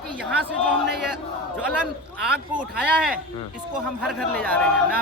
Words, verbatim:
कि यहाँ से जो हमने ये ज्वलन आग को उठाया है, इसको हम हर घर ले जा रहे हैं ना।